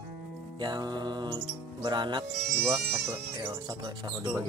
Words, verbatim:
yang beranak dua satu ya, satu satu dibagi